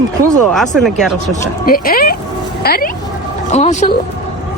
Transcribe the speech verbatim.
খুঁজো আছে নাকি আরো শসা? আরে মাশাআল্লাহ